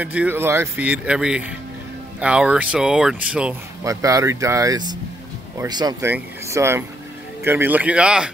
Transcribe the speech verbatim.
I do a live feed every hour or so, or until my battery dies or something. So I'm gonna be looking. Ah,